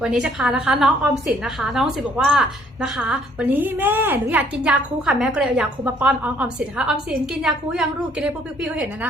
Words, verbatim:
วันนี้จะพานะคะน้องออมสินนะคะน้องออมสินบอกว่านะคะวันนี้แม่หนูอยากกินยาคูค่ะแม่ก็เลยเอายาคูมาป้อนออมสินนะคะออมสินกินยาคูยังลูกกินให้พวกพี่ๆเขาเห็นนะนะ